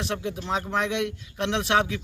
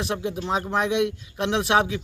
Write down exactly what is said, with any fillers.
सबके दिमाग में आ गई कर्नल साहब की